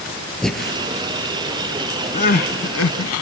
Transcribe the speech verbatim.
(no speech)